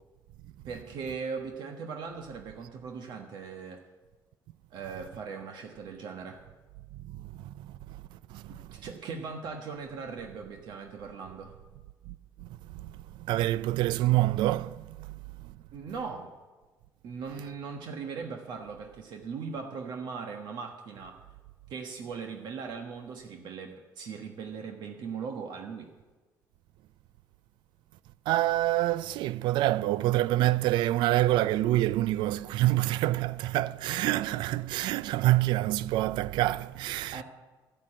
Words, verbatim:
Perché obiettivamente parlando sarebbe controproducente eh, fare una scelta del genere. Cioè, che vantaggio ne trarrebbe obiettivamente parlando? Avere il potere sul mondo? No, non, non ci arriverebbe a farlo perché se lui va a programmare una macchina che si vuole ribellare al mondo, si, ribelle- si ribellerebbe in primo luogo a lui. Eh, sì, potrebbe, o potrebbe mettere una regola che lui è l'unico su cui non potrebbe attaccare. La macchina non si può attaccare. Eh,